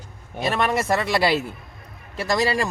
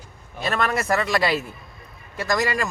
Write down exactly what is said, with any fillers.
એને મારંગે સરળ लगाई थी कि तभी